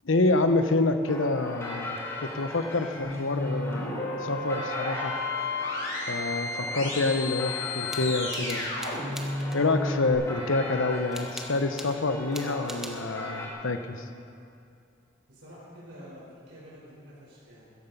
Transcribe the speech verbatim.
ايه يا عم فينك كده؟ كنت بفكر في حوار سفر الصراحة، ففكرت يعني نروح تركيا وكده. ايه رأيك في تركيا كدولة؟ يعني تستاهل السفر ليها ولا فاكس؟ بصراحة كده تركيا بلد جميلة فشخ يعني.